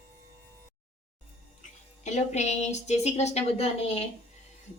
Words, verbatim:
Hello friends, જય શ્રી કૃષ્ણ બધાને.